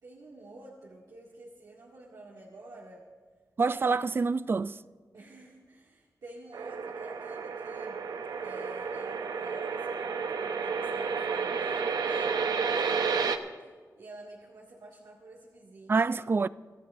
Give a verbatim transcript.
Tem um outro que eu esqueci, eu não vou lembrar o nome agora. Pode falar que eu sei o nome de todos. Tem um outro que é aquele que é, é uma moça que é muito controversa no relacionamento, e ela meio que começa a se apaixonar por esse A vizinho. escolha.